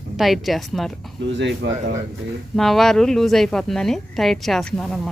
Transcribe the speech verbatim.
Tight చేస్తున్నారు. Loose అయిపోతా ఉంది, నవారు లూజ్ అయిపోతుందని టైట్ చేస్తున్నారు అన్నమాట.